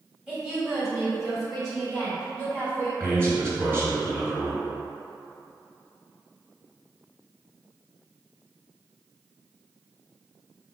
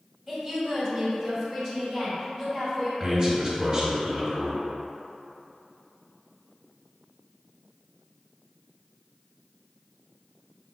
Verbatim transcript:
If you go to me with your screeching again, look out for your... I answered this question with another one.